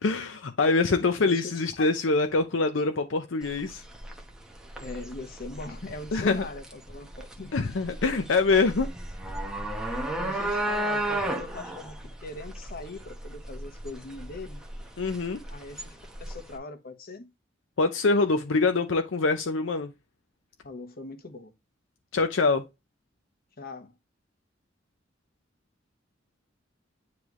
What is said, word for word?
Ai, eu ia ser tão feliz se existisse uma calculadora para português. É, ia ser bom. É o dicionário, é mesmo. Querendo sair para poder fazer as coisinhas dele. Uhum. Aí essa outra hora, pode ser? Pode ser, Rodolfo. Obrigadão pela conversa, viu, mano? Falou, foi muito bom. Tchau, tchau. Tchau.